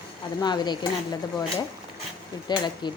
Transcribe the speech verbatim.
അത് മാവിലേക്ക് നല്ലതുപോലെ ഇട്ട് ഇളക്കിയിട്ട്